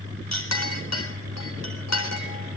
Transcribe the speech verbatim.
(no speech)